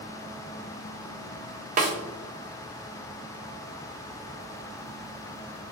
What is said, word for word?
(no speech)